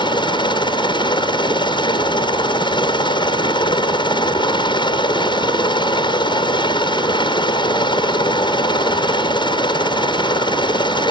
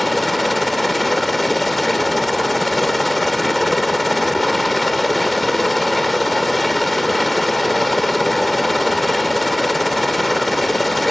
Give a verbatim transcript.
(no speech)